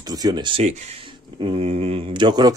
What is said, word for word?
instrucciones, sí. Mm, yo creo que